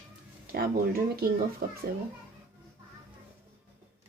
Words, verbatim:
क्या बोल रही हूँ मैं, किंग ऑफ कप से वो